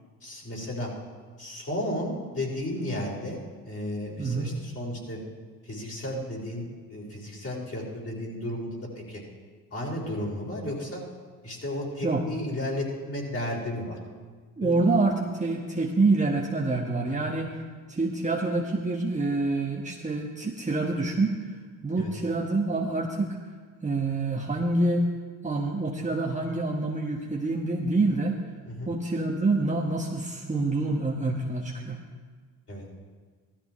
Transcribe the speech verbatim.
S mesela son dediğin yerde, eee, Hı mesela, hı. işte, son, işte, fiziksel dediğin, eee, fiziksel tiyatro dediğin durumda da peki aynı durum mu var yoksa, işte, o tekniği Yok. ilerletme derdi mi var? Orada artık te tekniği ilerletme derdi var. Yani ti tiyatrodaki bir, eee, işte, ti tiradı düşün. Bu Evet. tiradı a artık, eee, hangi an o tirada hangi anlamı yüklediğin de değil de Hı hı. o tiradı na nasıl sunduğun ön ön plana çıkıyor. Evet.